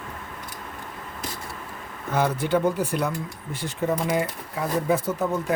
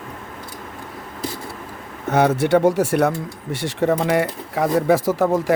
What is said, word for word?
আর যেটা বলতেছিলাম, বিশেষ করে মানে কাজের ব্যস্ততা বলতে